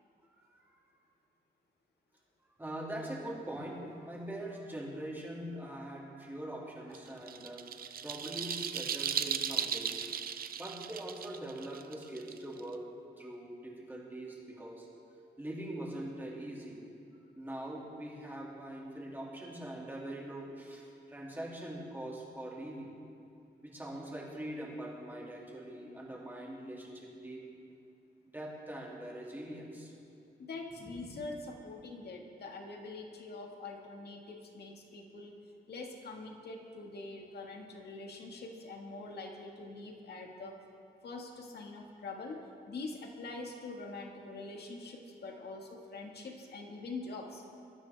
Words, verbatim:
Uh, that's a good point. My parents' generation uh, had fewer options and uh, probably better in some ways. But they also developed the skills to work through difficulties because living wasn't uh, easy. Now we have uh, infinite options and a very low transaction cost for living, which sounds like freedom but might actually undermine relationship deep depth and uh, resilience. That's research supporting that the availability of alternatives makes people less committed to their current relationships and more likely to leave at the first sign of trouble. This applies to romantic relationships but also friendships and even jobs.